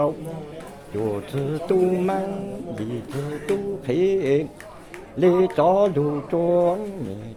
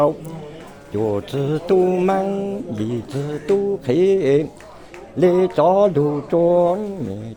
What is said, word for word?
多子都满，一子都配，你早都中，你